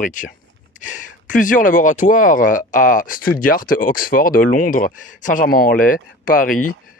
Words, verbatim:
Cambridge. Plusieurs laboratoires à Stuttgart, Oxford, Londres, Saint-Germain-en-Laye, Paris,